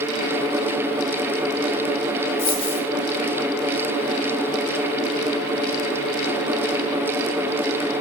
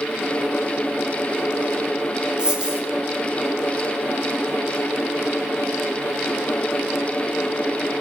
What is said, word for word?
(no speech)